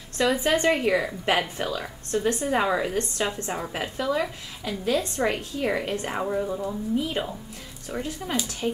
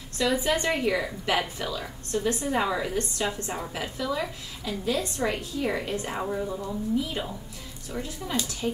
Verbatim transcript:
So it says right here, bed filler. So this is our, this stuff is our bed filler, and this right here is our little needle. So we're just gonna take